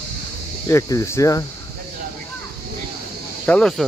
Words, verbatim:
Η εκκλησία. Καλώς τον.